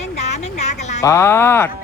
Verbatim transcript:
แมงดาแมงดากระไรปาด